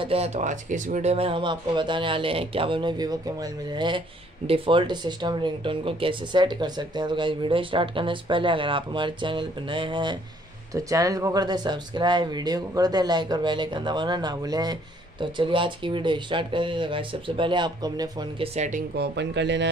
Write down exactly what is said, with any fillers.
तो आज की इस वीडियो में हम आपको बताने वाले हैं कि आप अपने वीवो के मोबाइल में जो है डिफ़ॉल्ट सिस्टम रिंगटोन को कैसे सेट कर सकते हैं। तो गाइस वीडियो स्टार्ट करने से पहले अगर आप हमारे चैनल पर नए हैं तो चैनल को कर दे सब्सक्राइब, वीडियो को कर दे लाइक और बेल आइकन दबाना ना भूलें। तो चलिए आज की वीडियो स्टार्ट करते हैं। तो गाइस सबसे पहले आपको अपने फ़ोन के सेटिंग को ओपन कर लेना है।